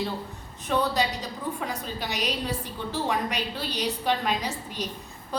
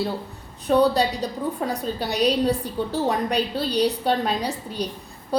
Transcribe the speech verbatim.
zero. Show that the proof என்ன சொல்லிருக்காங்க a inverse equal to one by two a squared minus three a.